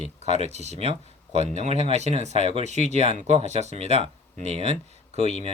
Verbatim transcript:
가르치시며 권능을 행하시는 사역을 쉬지 않고 하셨습니다. 니은 그 이면